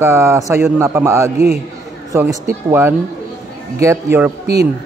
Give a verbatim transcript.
ka sayon na pamaagi. So ang step one, get your pin.